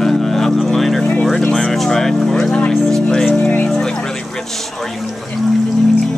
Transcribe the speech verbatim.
a, a minor chord, a minor triad chord, and I can just play like really rich or you can play.